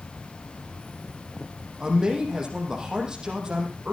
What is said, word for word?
A maid has one of the hardest jobs on earth.